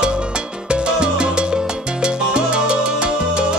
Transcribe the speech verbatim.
(no speech)